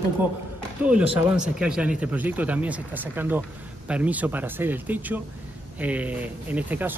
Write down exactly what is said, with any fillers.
Un poco todos los avances que haya en este proyecto. También se está sacando permiso para hacer el techo, eh, en este caso